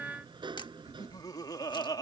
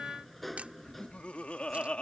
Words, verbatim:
(no speech)